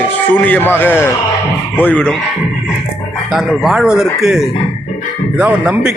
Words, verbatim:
சூனியமாக போய்விடும். நாங்கள் வாழ்வதற்கு ஏதாவது ஒரு நம்பிக்கை